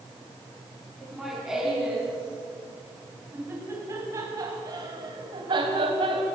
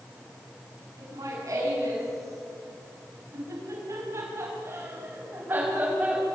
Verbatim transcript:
My anus.